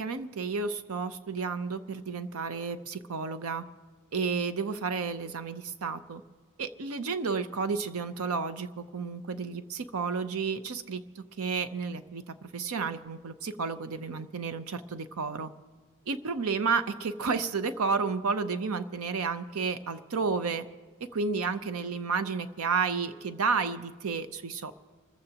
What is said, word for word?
Ovviamente io sto studiando per diventare psicologa e devo fare l'esame di Stato. E leggendo il codice deontologico comunque degli psicologi c'è scritto che nelle attività professionali comunque lo psicologo deve mantenere un certo decoro. Il problema è che questo decoro un po' lo devi mantenere anche altrove e quindi anche nell'immagine che hai, che dai di te sui social.